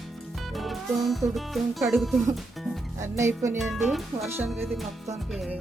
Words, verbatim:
కడుగుతూ తుడుపుతూ కడుగుతూ అన్నీ అయిపోయినాయండి. వర్షానికి అయితే మొత్తానికి